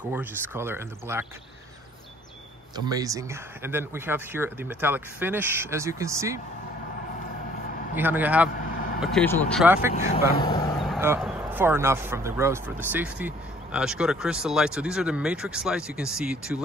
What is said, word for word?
Gorgeous color, and the black, amazing. And then we have here the metallic finish. As you can see, we kind of have occasional traffic, but I'm uh, far enough from the road for the safety. Uh, Škoda Crystal lights. So these are the matrix lights. You can see two